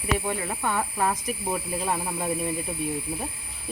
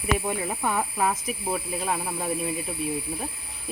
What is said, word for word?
ഇതേപോലെയുള്ള പ്ലാസ്റ്റിക് ബോട്ടിലുകളാണ് നമ്മൾ അതിന് വേണ്ടിയിട്ട് ഉപയോഗിക്കുന്നത്.